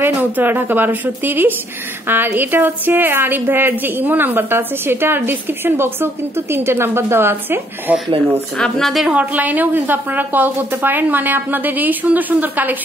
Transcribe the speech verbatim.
উত্তরা ঢাকা বারোশো তিরিশ। আর এটা হচ্ছে আরিফ ভাইয়ের যে ইমো নাম্বারটা আছে সেটা, আর ডিসক্রিপশন বক্সেও কিন্তু তিনটা নাম্বার দেওয়া আছে, হটলাইনও আছে, আপনাদের হটলাইনেও কিন্তু আপনারা কল করতে পারেন। মানে আপনাদের এই সুন্দর সুন্দর কালেকশন